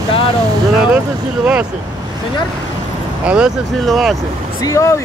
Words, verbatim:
Claro. Pero a veces sí lo hace. Señor. A veces sí lo hace. Sí, obvio.